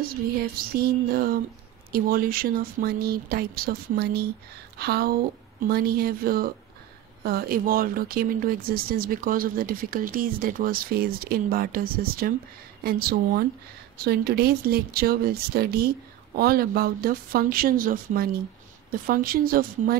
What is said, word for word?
We have seen the evolution of money, types of money, how money have uh, uh, evolved or came into existence because of the difficulties that was faced in barter system and so on. So in today's lecture we'll study all about the functions of money. The functions of money